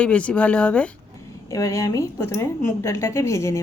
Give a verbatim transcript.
বেশি ভালো হবে। এবারে আমি প্রথমে মুগ ডালটাকে ভেজে নেব।